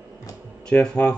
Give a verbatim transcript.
Jeff Hoffman